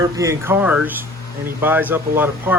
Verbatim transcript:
European cars, and he buys up a lot of parts.